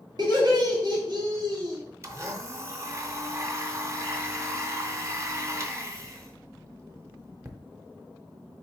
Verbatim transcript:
(no speech)